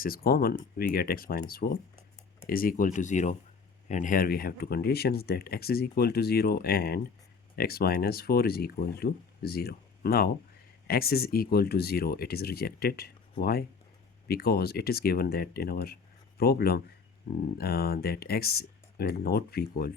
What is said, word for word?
is common, we get x minus four is equal to zero, and here we have two conditions, that x is equal to zero and x minus four is equal to zero. Now x is equal to zero, it is rejected. Why? Because it is given that in our problem uh, that x will not be equal